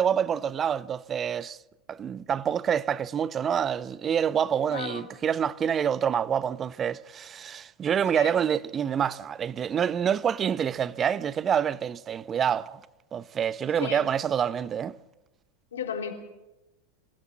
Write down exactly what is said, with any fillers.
guapa y por todos lados, entonces tampoco es que destaques mucho, ¿no? Y eres guapo, bueno, y te giras una esquina y hay otro más guapo, entonces yo creo que me quedaría con el de, y demás. No, no es cualquier inteligencia, ¿eh? Inteligencia de Albert Einstein, cuidado. Entonces yo creo que me quedo con esa totalmente, ¿eh? Yo también.